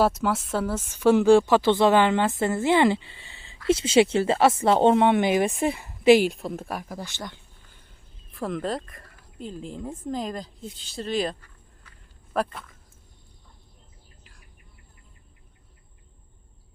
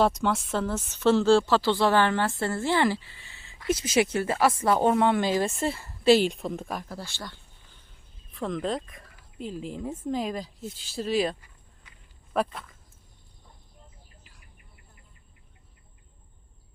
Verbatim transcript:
atmazsanız, fındığı patoza vermezseniz, yani hiçbir şekilde asla orman meyvesi değil fındık arkadaşlar. Fındık bildiğiniz meyve, yetiştiriliyor. Bakın.